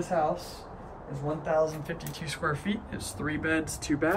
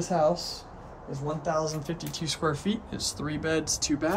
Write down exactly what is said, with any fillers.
This house is one thousand fifty-two square feet. It's three beds, two baths.